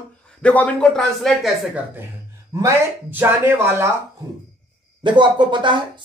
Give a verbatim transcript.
देखो अब इनको ट्रांसलेट कैसे करते हैं, मैं जाने वाला हूं। देखो आपको पता है